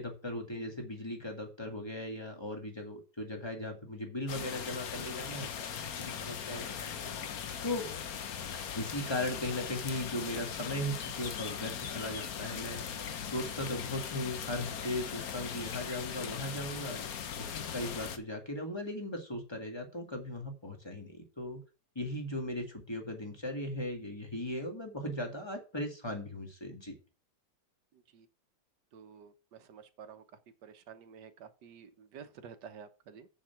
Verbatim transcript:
दफ्तर होते हैं, जैसे बिजली का दफ्तर हो गया या और भी जगह जो जगह है जहाँ पे मुझे बिल वगैरह जमा करने जाना होता है। तो इसी कारण कहीं न कहीं जो मेरा समय है छुट्टियों का व्यर्थ चला जाता है। मैं सोचता तो बहुत हूँ, हर हफ्ते सोचता हूँ कि यहाँ जाऊँगा, वहाँ जाऊँगा, कई बार तो जाके रहूँगा, लेकिन बस सोचता रह जाता हूँ, कभी वहाँ पहुँचा ही नहीं। तो यही जो मेरे छुट्टियों का दिनचर्या है, ये यही है और मैं बहुत ज़्यादा आज परेशान भी हूँ इससे। जी। जी, तो मैं समझ पा रहा हूँ काफ़ी परेशानी में है, काफ़ी व्यस्त रहता है आपका दिन।